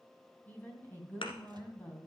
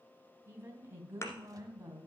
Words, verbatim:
Even a good modern bulb